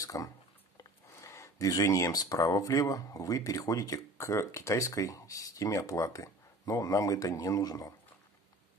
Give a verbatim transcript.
Движением справа влево вы переходите к китайской системе оплаты, но нам это не нужно.